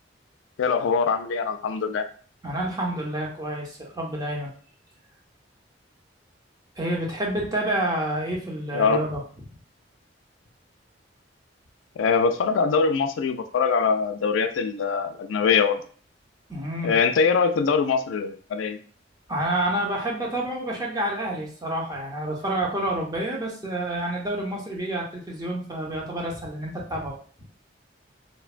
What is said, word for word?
ايه الاخبار؟ عامل ايه؟ انا الحمد لله. أنا الحمد لله كويس، الأب دايما. إيه بتحب تتابع إيه في يا رب. الرياضة؟ أه بتفرج على الدوري المصري وبتفرج على الدوريات ال- الاجنبيه برضه. أه مم. انت ايه رايك في الدوري المصري حاليا؟ أنا أنا بحب أتابعه وبشجع الأهلي الصراحة، يعني أنا بتفرج على كرة أوروبية بس، آه، يعني الدوري المصري بيجي على التلفزيون فبيعتبر أسهل إن أنت تتابعه.